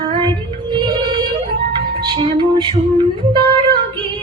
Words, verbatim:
শ্যাম সুন্দর